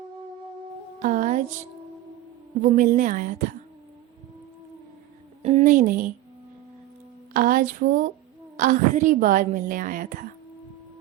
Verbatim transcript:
आज वो मिलने आया था। नहीं नहीं, आज वो आखिरी बार मिलने आया था।